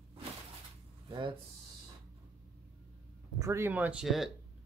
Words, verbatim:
That's pretty much it.